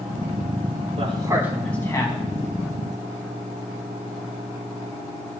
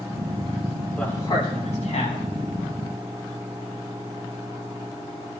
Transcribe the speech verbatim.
Put a heart on this tab.